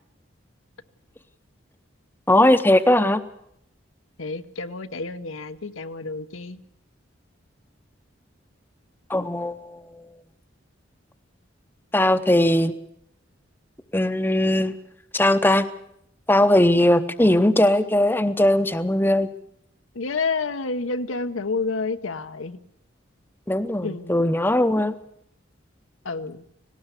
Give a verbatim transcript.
Ôi thiệt đó hả? Thiệt, cho mua chạy vô nhà chứ chạy ngoài đường chi. Ồ, tao thì ừm, sao ta? Tao thì cái gì cũng chơi, chơi ăn chơi không sợ mưa rơi. Ghê, dân chơi không sợ mưa rơi á trời. Đúng rồi, từ nhỏ luôn á. Ừ,